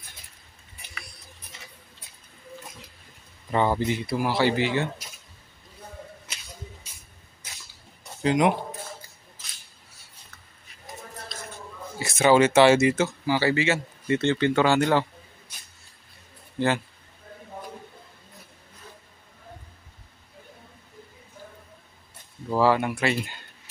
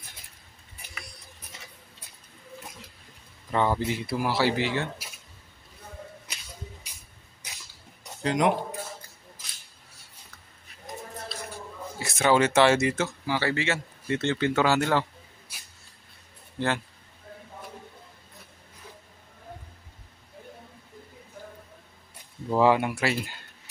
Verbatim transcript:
Grabe dito mga kaibigan. Yun no? Extra ulit tayo dito mga kaibigan. Dito yung pinturahan nila. Oh. Yan. Gawa ng crane.